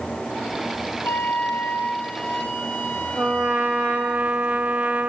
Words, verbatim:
(no speech)